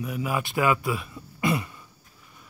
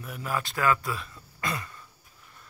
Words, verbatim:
They notched out the